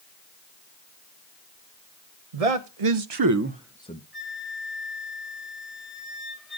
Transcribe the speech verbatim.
That is true, said